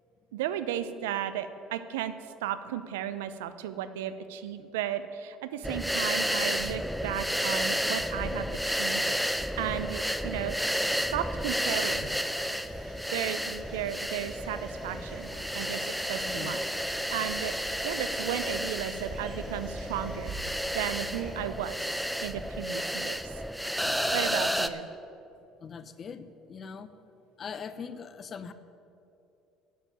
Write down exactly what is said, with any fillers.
There were days that I can't stop comparing myself to what they have achieved, but at the same time, I look back on what I have achieved and, you know, stopped comparing. There's there there's satisfaction and there's fulfillment. And yeah, that's when I realized that I've become stronger than who I was in the previous years. What about you? Well, that's good. You know, I, I think somehow